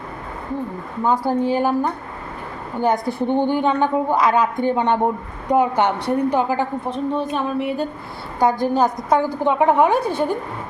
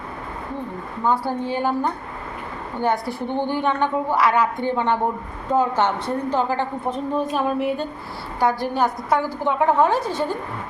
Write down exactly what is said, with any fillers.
হুম মাছটা নিয়ে এলাম না, বলে আজকে শুধু মুধুই রান্না করবো আর রাত্রে বানাবো তরকা। সেদিন তরকাটা খুব পছন্দ হয়েছে আমার মেয়েদের, তার জন্য আজকে তার তরকাটা ভালো হয়েছিল সেদিন।